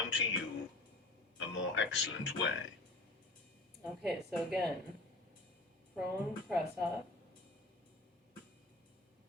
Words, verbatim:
to you a more excellent way. Okay, so again, prone press up.